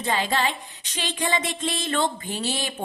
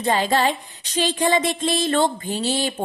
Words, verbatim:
জায়গায় সেই খেলা দেখলেই লোক ভেঙে